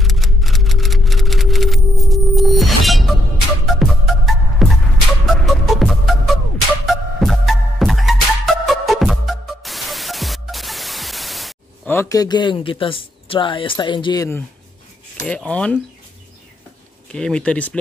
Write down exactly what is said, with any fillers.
Oke geng, kita try S T A engine. Oke, on. Oke, meter display